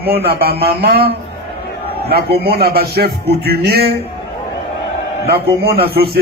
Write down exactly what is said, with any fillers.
Mona ba maman, na komona ba chef coutumier, na komona société.